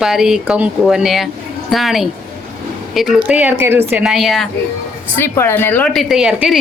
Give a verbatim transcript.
સુપારી, કંકુ અને ધાણી એટલું તૈયાર કર્યું છે ને અહીંયા શ્રીફળ અને લોટી તૈયાર કરી